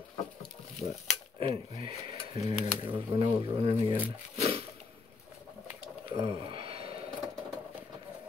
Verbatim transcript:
But anyway, there goes my nose running again. Oh.